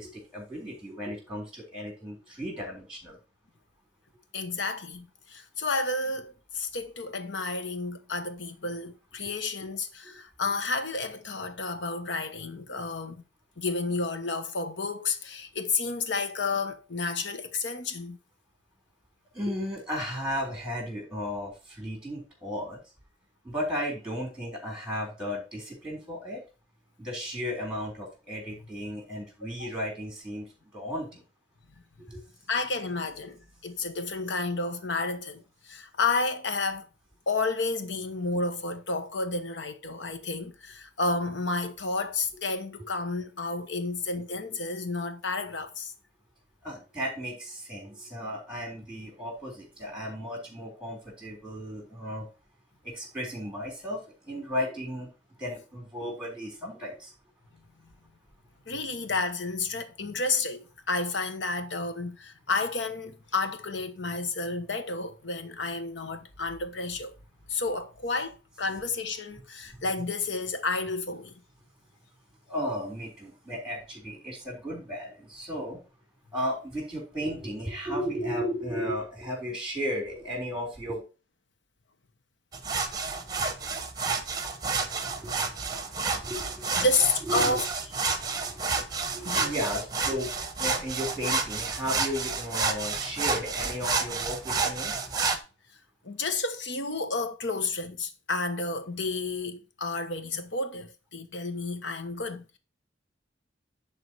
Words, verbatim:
ability when it comes to anything three dimensional. Exactly. So I will stick to admiring other people, creations. Uh, have you ever thought about writing? Um, given your love for books, it seems like a natural extension. Mm, I have had uh, fleeting thoughts, but I don't think I have the discipline for it. The sheer amount of editing and rewriting seems daunting. I can imagine it's a different kind of marathon. I have always been more of a talker than a writer, I think. Um, my thoughts tend to come out in sentences, not paragraphs. Uh, that makes sense. Uh, I'm the opposite. I'm much more comfortable uh, expressing myself in writing than verbally sometimes. Really, that's instre- interesting. I find that um, I can articulate myself better when I am not under pressure. So, a quiet conversation like this is ideal for me. Oh, me too. But actually, it's a good balance. So, uh, with your painting, have you have, uh, have you shared any of your Just a yeah? So, uh, in your painting, have you uh, shared any of your work with anyone? Just a few uh, close friends, and uh, they are very supportive. They tell me I'm good.